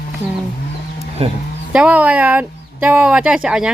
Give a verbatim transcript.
จะว่าว่าจะว่าว่าเจ้าจะเอาหยัง